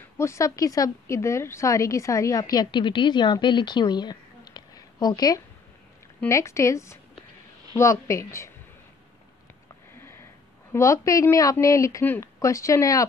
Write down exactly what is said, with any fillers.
वो सब की सब इधर सारी की सारी आपकी एक्टिविटीज़ यहाँ पे लिखी हुई हैं। Okay, next is work page. Work page में आपने लिख क्वेश्चन है, आप